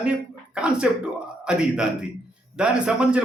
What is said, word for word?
అని కాన్సెప్ట్ అది దానికి దానికి సంబంధించిన